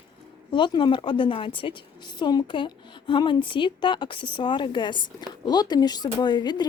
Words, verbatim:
Лот номер одинадцять. Сумки, гаманці та аксесуари Гес. Лоти між собою відрізняються.